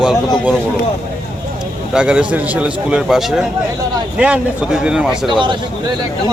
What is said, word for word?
কত বড় বড় ঢাকা রেসিডেন্সিয়াল স্কুলের পাশে প্রতিদিনের মাছের বাজার।